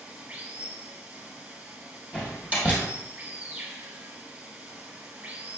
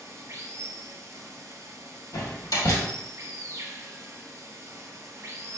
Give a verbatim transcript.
(no speech)